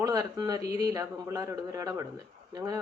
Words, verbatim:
നമ്മൾ വരുത്തുന്ന രീതിയിലാണ് പെൺപിള്ളേരോട് ഇവർ ഇടപെടുന്നത്. അങ്ങനെ